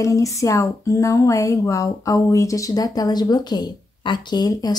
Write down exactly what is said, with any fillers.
A tela inicial não é igual ao widget da tela de bloqueio. Aquele é